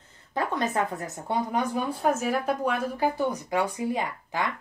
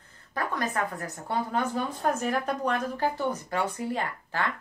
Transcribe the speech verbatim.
Para começar a fazer essa conta, nós vamos fazer a tabuada do quatorze, para auxiliar, tá?